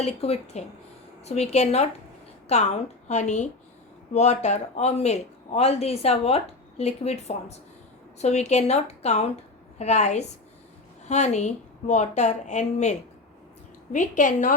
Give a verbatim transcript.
liquid thing. So we cannot count honey, water or milk. All these are what? Liquid forms. So we cannot count rice, honey, water and milk. We cannot